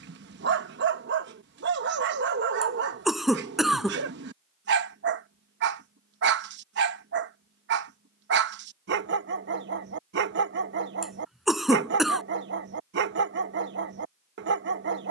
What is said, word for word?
(no speech)